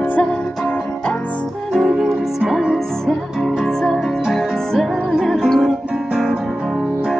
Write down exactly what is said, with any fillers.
Остановилось мое сердце замерло.